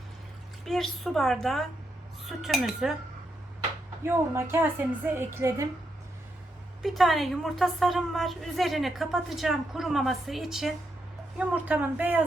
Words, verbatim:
Bir su bardağı sütümüzü yoğurma kasemize ekledim. Bir tane yumurta sarım var. Üzerini kapatacağım kurumaması için. Yumurtamın beyaz